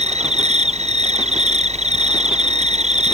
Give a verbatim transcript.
(no speech)